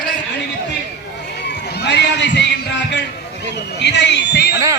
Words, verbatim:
அறிவித்து மரியாதை செய்கின்றார்கள். இதை செய்த